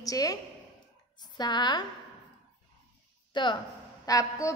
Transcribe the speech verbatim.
नीचे सात। तो आपको